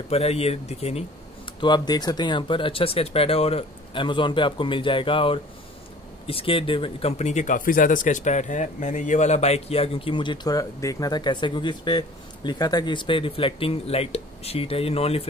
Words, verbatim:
पर है ये दिखे नहीं। तो आप देख सकते हैं यहाँ पर अच्छा स्केच पैड है और अमेज़ॉन पे आपको मिल जाएगा। और इसके कंपनी के काफ़ी ज़्यादा स्केच पैड हैं। मैंने ये वाला बाय किया क्योंकि मुझे थोड़ा देखना था कैसा, क्योंकि इस पर लिखा था कि इस पर रिफ्लेक्टिंग लाइट शीट है, ये नॉन